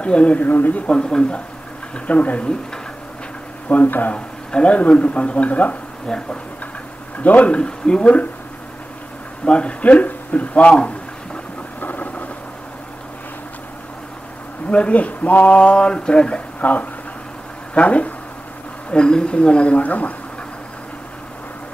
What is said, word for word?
అనేటటువంటిది కొంత కొంత సిస్టమటైజ్ కొంత అలైన్మెంట్ కొంత కొంతగా ఏర్పడుతుంది. Though it's pure but still it form. It may be a small thread కావచ్చు, కానీ లింకింగ్ అనేది మాత్రం